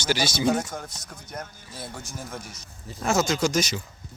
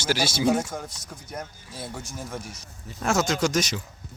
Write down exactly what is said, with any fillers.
czterdzieści minut. Ale wszystko widziałem. Nie, godzinę dwadzieścia. A to tylko Dysiu.